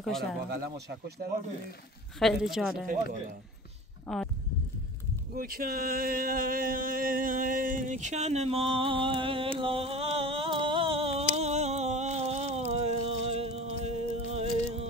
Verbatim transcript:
آره با قلم و چکش در خیلی جالب. آره کن مالا